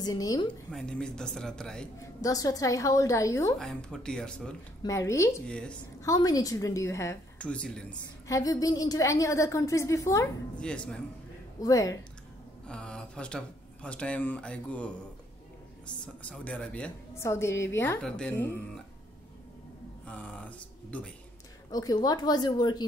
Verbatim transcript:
Your name? My name is Dasrath Rai. Dasrath Rai, how old are you? I am forty years old. Married? Yes. How many children do you have? Two children. Have you been into any other countries before? Yes, ma'am. Where? Uh, first of first time I go Saudi Arabia. Saudi Arabia. After okay. then uh, Dubai. Okay, what was your work in